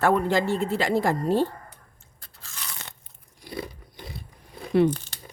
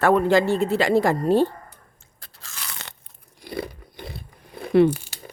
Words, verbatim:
tahu jadi ke tidak nih kan nih. Hmm.